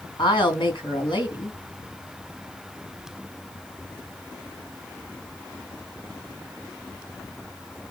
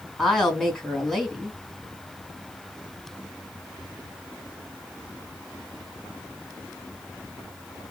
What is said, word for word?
I'll make her a lady.